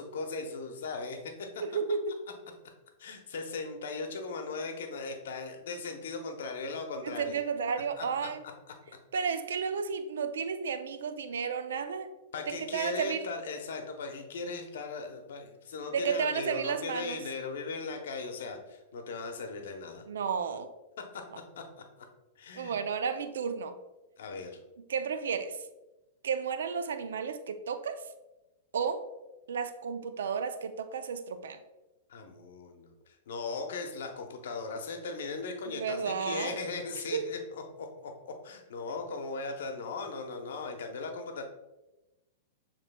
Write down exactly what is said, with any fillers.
Consenso, ¿sabes? sesenta y ocho coma nueve que no está del sentido contrario, lo En sentido contrario. contrario, ay. Pero es que luego si no tienes ni amigos, dinero, nada, ¿Para ¿de qué qué te van a quieres servir? estar? Exacto, ¿para qué quieres estar? pa- Si no ¿De qué tienes te van a amigos, servir no las tienes manos? dinero, vives en la calle, o sea, no te van a servir de nada. No, no. Bueno, ahora mi turno. A ver, ¿Qué prefieres? ¿Que mueran los animales que tocas o las computadoras que tocas se estropean? amor, no. No, que las computadoras se terminen de coñetar si ¿Verdad? quieren, sí, no. No, ¿cómo voy a estar? No, no, no, no. En cambio, la computadora.